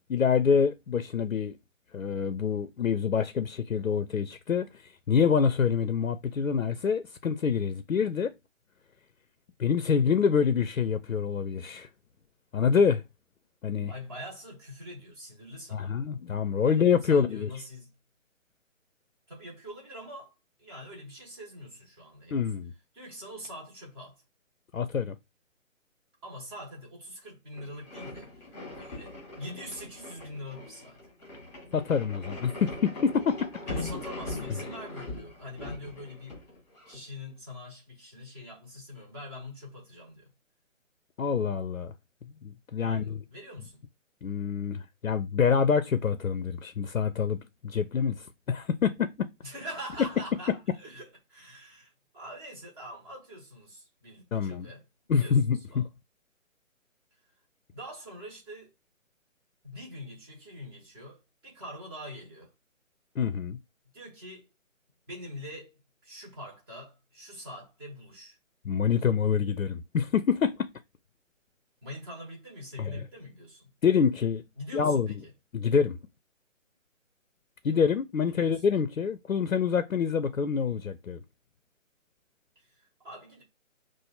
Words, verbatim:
İleride başına bir e, bu mevzu başka bir şekilde ortaya çıktı. Niye bana söylemedin muhabbeti dönerse sıkıntıya gireriz. Bir de benim sevgilim de böyle bir şey yapıyor olabilir. Anladı? Hani Ay bayağısı küfür ediyor. Sinirli aha, sanırım. tamam rol de Hani yapıyor sen diyor olabilir. nasıl... Tabii yapıyor olabilir ama yani öyle bir şey sezmiyorsun şu anda henüz. Hmm, Diyor ki sana o saati çöpe at. atarım. Ama saate de otuz kırk bin liralık değil de böyle yedi yüz sekiz yüz bin liralık bir saat. Satarım o zaman. Onu satamazsın. İzin vermiyorum diyor. Hani ben diyor böyle bir kişinin, sana aşık bir kişinin şey yapmasını istemiyorum. Ver ben bunu çöpe atacağım diyor. Allah Allah. Yani Veriyor musun? hmm, ya beraber çöpe atalım dedim. Şimdi saati alıp ceplemesin. Abi neyse tamam atıyorsunuz birlikte Tamam. çöpe. Gidiyorsunuz falan. Daha sonra işte bir gün geçiyor, iki gün geçiyor. Bir kargo daha geliyor. Hı hı. Diyor ki benimle şu parkta şu saatte buluş. Manitamı alır giderim. Manitanla birlikte mi, sevgilinle birlikte mi gidiyorsun? Derim ki Gidiyor musun yavrum peki? giderim. Giderim. Gidiyor Manitaya da musun? derim ki kulum sen uzaktan izle bakalım ne olacak derim. Abi